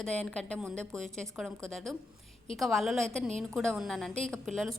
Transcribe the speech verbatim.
సూర్యోదయానికంటే ముందే పూజ చేసుకోవడం కుదరదు. ఇక వాళ్ళలో అయితే నేను కూడా ఉన్నానంటే ఇక పిల్లలు